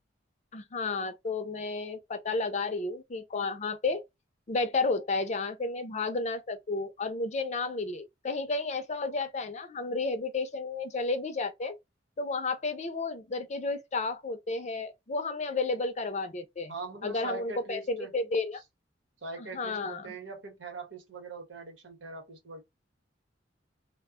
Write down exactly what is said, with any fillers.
हाँ, तो मैं पता लगा रही हूँ कि कहाँ पे बेटर होता है, जहां से मैं भाग ना सकूं और मुझे ना मिले। कहीं कहीं ऐसा हो जाता है ना, हम रिहेबिलिटेशन में चले भी जाते हैं तो वहां पे भी वो घर के जो स्टाफ होते हैं वो हमें अवेलेबल करवा देते हैं, हाँ मतलब अगर हम उनको पैसे साइकेट्रिस्ट भी देना। साइकेट्रिस्ट होते हाँ, हैं या फिर थेरापिस्ट वगैरह होते हैं, एडिक्शन थेरापिस्ट वगैरह।